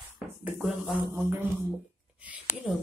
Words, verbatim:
the grandma, my grandma, you know.